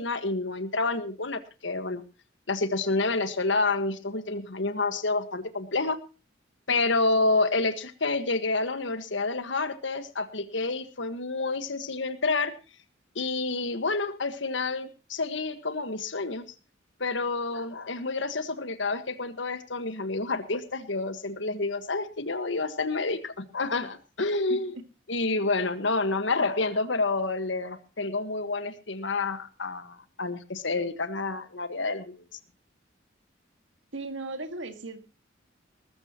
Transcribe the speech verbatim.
y no entraba ninguna porque, bueno, la situación de Venezuela en estos últimos años ha sido bastante compleja. Pero el hecho es que llegué a la Universidad de las Artes, apliqué y fue muy sencillo entrar. Y bueno, al final seguí como mis sueños. Pero es muy gracioso porque cada vez que cuento esto a mis amigos artistas, yo siempre les digo, ¿sabes que yo iba a ser médico? Y bueno, no, no me arrepiento, pero le tengo muy buena estima a, a los que se dedican al área de la medicina. Sí, no, déjame decir,